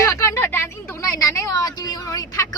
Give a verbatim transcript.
Con thật đàn in tủ này đàn ấy chiều rồi thắt